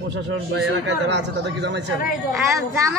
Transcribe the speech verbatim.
প্রশাসন বা এলাকায় যারা আছে তাদেরকে জানাইছেন?